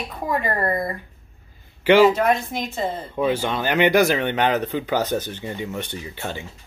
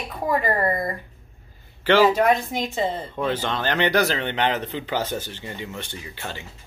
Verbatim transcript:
quarter. Go. Yeah, do I just need to... horizontally. I mean, it doesn't really matter. The food processor is going to do most of your cutting.